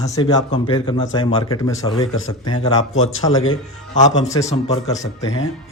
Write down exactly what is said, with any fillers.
यहाँ से भी आप कंपेयर करना चाहें मार्केट में सर्वे कर सकते हैं। अगर आपको अच्छा लगे आप हमसे संपर्क कर सकते हैं।